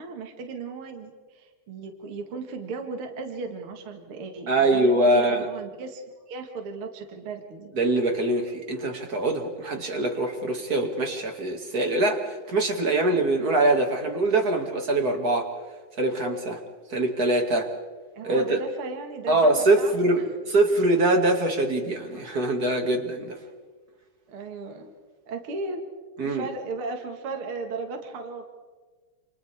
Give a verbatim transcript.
آه، محتاج إن هو ي يك يكون في الجو ده أزيد من عشر دقايق، عشان يبتدي إن أيوه. هو جسمه ياخد اللطشة البرد دي. ده اللي باكلمِك فيه، أنت مش هتقعدهم، ما حدش قال لك روح في روسيا واتمشى في الساقع، لأ، اتمشى في الأيام اللي بنقول عليها دفا، إحنا بنقول دفا لمّا تبقى سالب أربعة، سالب خمسة، سالب تلاتة آآ هو ده د دفا يعني، ده آه، الدفا بتاعهم؟ صفر صفر ده دفا شديد يعني ده جدًا دفا. أيوه، أكيد إمم. فرق بقى في فرق درجات حرارة.